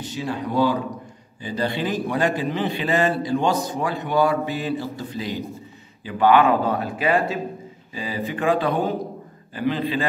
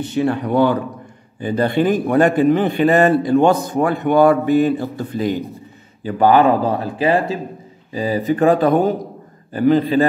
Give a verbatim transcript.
هنا حوار داخلي، ولكن من خلال الوصف والحوار بين الطفلين. يبقى عرض الكاتب فكرته من خلال